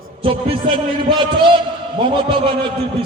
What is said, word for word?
চব্বিশের নির্বাচন মমতা ব্যানার্জির